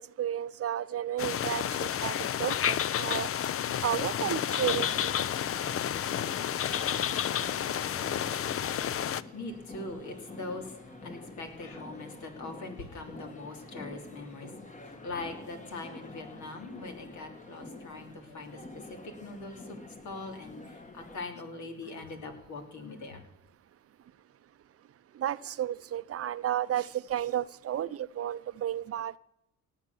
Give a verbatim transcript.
experience a genuine interaction and personal. Uh, uh, what are you curious? Me too. It's those unexpected moments that often become the most cherished memories. Like the time in Vietnam when I got lost trying to find a specific noodle soup stall and a kind old lady ended up walking me there. That's so sweet, and uh, that's the kind of story you want to bring back